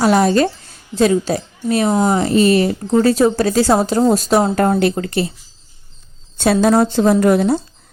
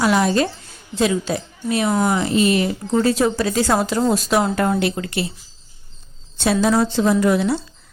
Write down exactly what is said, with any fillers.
అలాగే జరుగుతాయి. మేము ఈ గుడి ప్రతి సంవత్సరం వస్తూ ఉంటామండి ఈ గుడికి. చందనోత్సవం రోజున